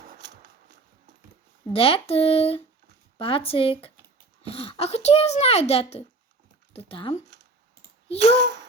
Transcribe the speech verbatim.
Де ти? Пацик. А хоча я знаю, де ти. Ти там? Йо,